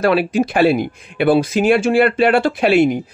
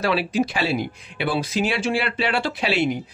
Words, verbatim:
অনেকদিন খেলেনি এবং সিনিয়র জুনিয়র প্লেয়াররা তো খেলেইনি।